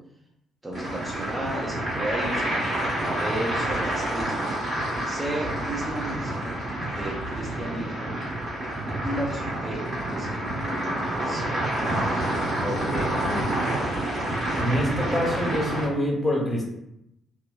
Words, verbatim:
Entonces la opción A es el creadismo, B el solipsismo, C el islamismo, D el cristianismo y la opción D es el cristianismo. En este caso yo sí me voy a ir por el cristianismo.